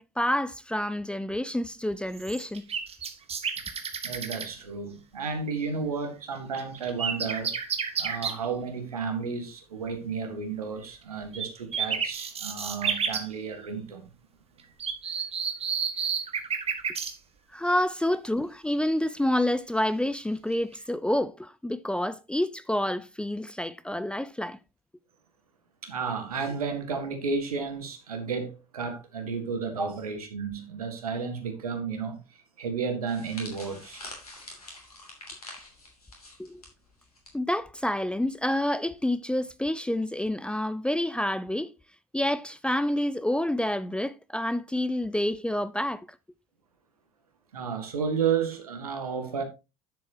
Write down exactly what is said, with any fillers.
passed from generations to generation. Uh, that's true. And you know what? Sometimes I wonder uh, how many families wait near windows uh, just to catch uh, familiar ringtone. Ah, so true. Even the smallest vibration creates hope because each call feels like a lifeline. Uh, and when communications uh, get cut uh, due to that operations, the silence become you know heavier than any words. That silence, uh, it teaches patience in a very hard way. Yet families hold their breath until they hear back. Uh, soldiers uh, now often